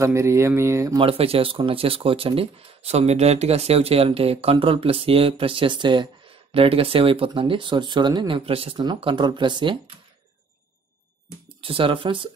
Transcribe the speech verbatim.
మీరు ఏమి మోడిఫై చేసుకున్నా చేసుకోవచ్చండి. సో మీరు డైరెక్ట్గా సేవ్ చేయాలంటే కంట్రోల్ ప్లస్ ఏ ప్రెస్ చేస్తే డైరెక్ట్గా సేవ్ అయిపోతుందండి. సో చూడండి నేను ప్రెస్ చేస్తున్నాను కంట్రోల్ ప్లస్ ఏ, చూసారా ఫ్రెండ్స్